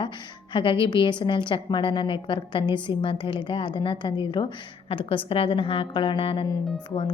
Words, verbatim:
ಹಾಗಾಗಿ B S N L check ಮಾಡೋಣ, network ತನ್ನಿ ಸಿಮ್ ಅಂತ ಹೇಳಿದೆ, ಅದನ್ನು ತಂದಿದ್ರು. ಅದಕ್ಕೋಸ್ಕರ ಅದನ್ನು ಹಾಕ್ಕೊಳ್ಳೋಣ ನನ್ನ ಫೋನ್